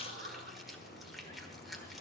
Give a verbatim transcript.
(no speech)